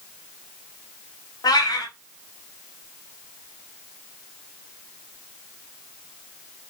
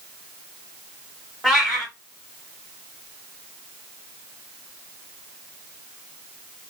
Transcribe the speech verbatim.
(no speech)